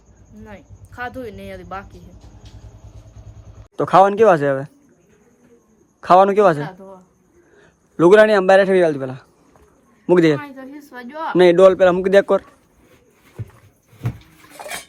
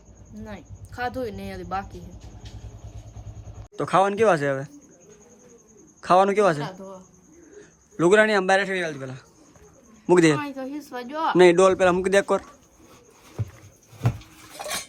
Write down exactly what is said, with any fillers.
નહીં ખાધું નહીં, હજી બાકી છે. તો ખાવાનું કેવા છે હવે? ખાવાનું કેવા છે? લુગરાની અંબારે ઠેવી વાલતી પેલા મૂકી દે. નહીં ડોલ પેલા મૂકી દે કોર.